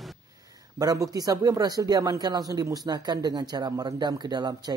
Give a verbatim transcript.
Barang bukti sabu yang berhasil diamankan langsung dimusnahkan dengan cara merendam ke dalam cairan